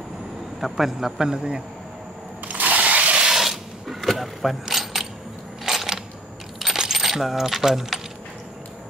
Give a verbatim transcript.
delapan, delapan rasanya. delapan. delapan.